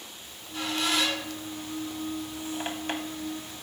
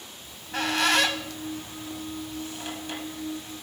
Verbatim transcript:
(no speech)